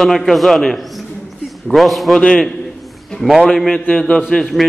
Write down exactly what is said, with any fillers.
наказание. Господи, молиме Те да се смириш